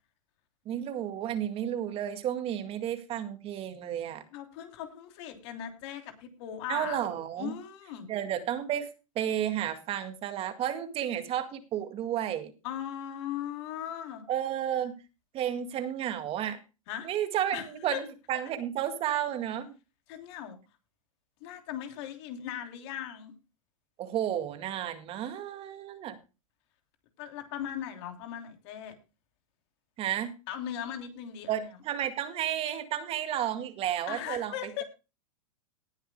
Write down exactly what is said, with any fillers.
ไม่รู้ อันนี้ไม่รู้เลย ช่วงนี้ไม่ได้ฟังเพลงเลยอะ เขาเพิ่ง เขาเพิ่งฟีต กันนะเจ้กับพี่ปุ๊ออ้าะ ว เหรอ? อืม เดี๋ยว เดี๋ยวต้องไป ฟ ไปหาฟังเสียแล้ว เพราะจริง ๆ อะชอบพี่ปุ๊ด้วย อ๋เออ อ เพลงฉันเหงาอะ ฮะ? นี่ชอบเป็นคนฟังเพลงเศร้า ๆ เนาะ ฉันเหงา น่าจะไม่เคยได้ยิน นานหรือยัง? โอ้โฮ นานมาก ป ร ประมาณไหน ร้องประมาณไหนเจ้? ฮะ? เอาเนื้อมานิดหนึ่งสิ โอเอ๊ย าเนื้อ ทำไมต้องให้ ต้องให้ร้องอีกแล้วอะ เธอลองไป ฟ